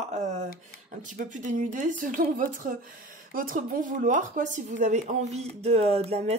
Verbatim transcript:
euh, un petit peu plus dénudée selon votre, votre bon vouloir, quoi, si vous avez envie de, de la mettre